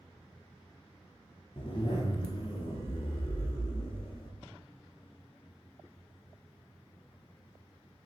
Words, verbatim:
(no speech)